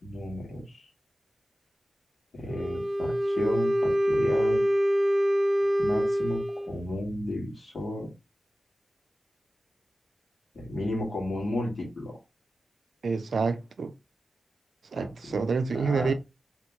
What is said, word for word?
números, eh, fracción factorial, máximo común divisor, el mínimo común múltiplo. Exacto. Exacto. Esa otra canción ingeniería.